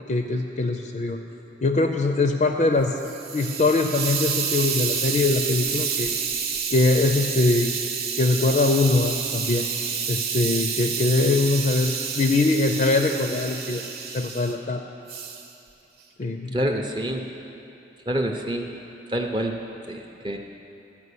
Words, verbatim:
qué, qué, qué le sucedió. Yo creo que pues, es parte de las historias también de, este, de la serie, de la película, que, que es este, que recuerda a uno, ¿no? También, este, que, que debe uno saber vivir y saber recordar que se nos adelantaba. Sí. Claro que sí, claro que sí, tal cual. Este,